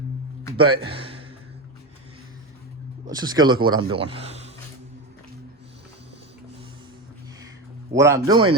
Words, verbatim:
But let's just go look at what I'm doing. What I'm doing